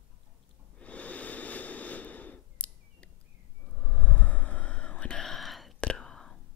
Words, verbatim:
un altro,